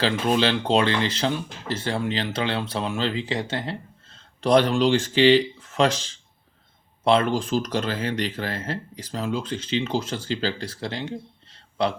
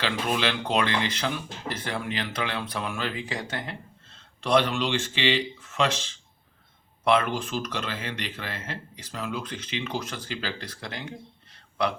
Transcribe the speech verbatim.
Control and coordination, जिसे हम नियंत्रण एवं समन्वय भी कहते हैं। तो आज हम लोग इसके फर्स्ट पार्ट को शूट कर रहे हैं, देख रहे हैं। इसमें हम लोग सोलह क्वेश्चंस की प्रैक्टिस करेंगे।